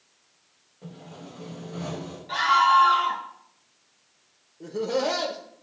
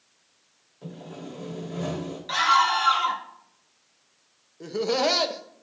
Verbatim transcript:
(no speech)